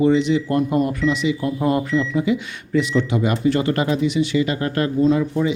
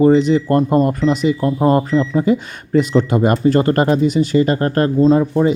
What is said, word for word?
পরে যে confirm option আছে এই কনফার্ম অপশন আপনাকে প্রেস করতে হবে। আপনি যত টাকা দিয়েছেন সেই টাকাটা গোনার পরে